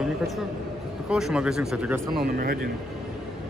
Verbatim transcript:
Не хочу. Хороший магазин, кстати, гастрономный магазин.